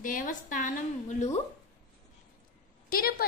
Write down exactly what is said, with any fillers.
దేవస్థానములు Tirupati